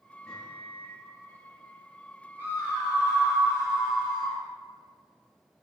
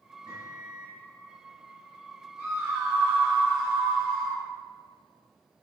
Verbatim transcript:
(no speech)